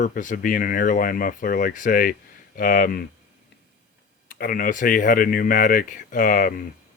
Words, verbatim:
purpose of being an airline muffler. Like say, um, I don't know, say you had a pneumatic, um,